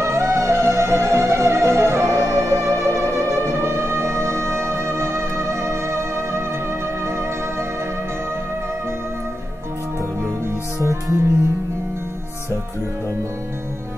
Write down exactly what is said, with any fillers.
北の潔に咲く花